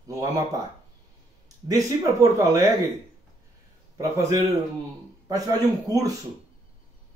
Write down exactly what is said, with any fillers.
no Amapá. Desci para Porto Alegre para fazer, participar de um curso